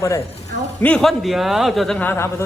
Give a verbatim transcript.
บ่ได้มีคนเดียวเจ้าสังหาถามไป